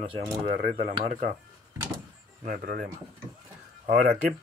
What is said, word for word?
no sea muy berreta la marca, no hay problema. Ahora, ¿qué